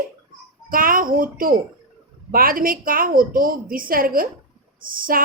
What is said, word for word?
का होतो, बाद में का होतो, विसर्ग सा